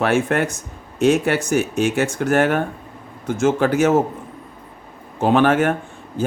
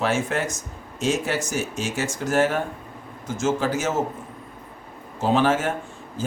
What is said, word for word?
Five x, एक x से एक एक्स कट जाएगा तो जो कट गया वो कॉमन आ गया।